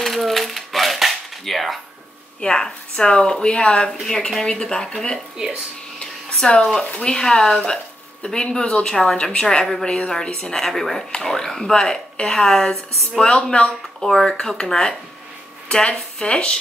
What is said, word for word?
But yeah. Yeah. So we have here. Can I read the back of it? Yes. So we have the Bean Boozled challenge. I'm sure everybody has already seen it everywhere. Oh yeah. But it has spoiled milk or coconut, dead fish,